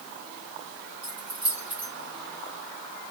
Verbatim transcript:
(no speech)